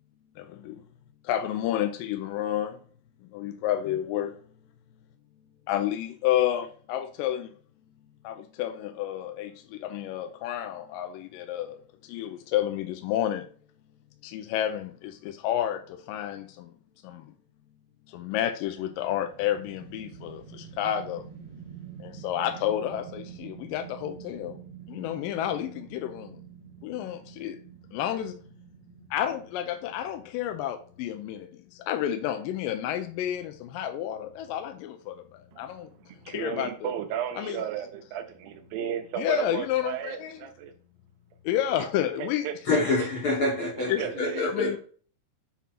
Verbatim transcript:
Never do. Top of the morning to you, LaRon. I know you probably at work. Ali, uh, I was telling, I was telling uh H Lee, I mean uh Crown Ali that uh Katia was telling me this morning. She's having it's it's hard to find some some some matches with the Airbnb for for Chicago, and so I told her, I say, shit, we got the hotel. You know, me and Ali can get a room. We don't shit as long as I don't like I th- I don't care about the amenities. I really don't. Give me a nice bed and some hot water. That's all I give a fuck about. I don't care you about the. Both. I don't I mean, all that. I just need a bed. Yeah, you know what I'm saying. That's it. Yeah, we. I mean,